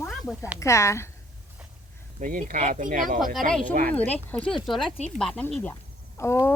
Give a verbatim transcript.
ว้าเบอร์สั่นค่ะได้ยินข่าวแต่แม่บอกให้ฟังว่าได้ชุ่มมือเด้เขาชื่อตัวละสิบบาทน้ำอีเดียวโอ้